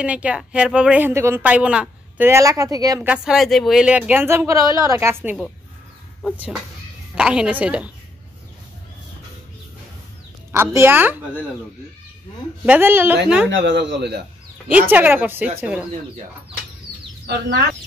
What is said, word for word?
নাকি এরপর এখান থেকে পাইবো না, তো এলাকা থেকে গাছ ছাড়াই যাইবো, এই লেগে গ্যাঞ্জাম করা হইলে ওরা গাছ নিব, বুঝছো কাহিনী সেটা। আব্দিয়া বেজাল লোক না, ইচ্ছা করে করছে, ইচ্ছা করে।